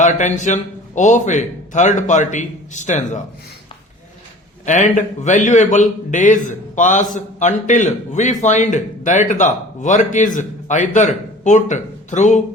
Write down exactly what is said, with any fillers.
attention of a third party stanza. And valuable days pass until we find that the work is either put through